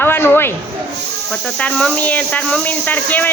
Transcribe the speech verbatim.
આવવાનું હોય પણ તો તાર મમ્મીએ તાર મમ્મીને તાર કહેવાય